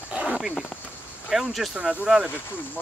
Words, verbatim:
Quindi è un gesto naturale per cui